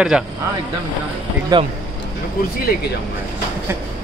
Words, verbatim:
जा। हाँ एकदम एकदम एकदम। मैं कुर्सी लेके जाऊंगा।